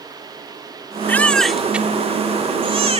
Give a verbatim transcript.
(no speech)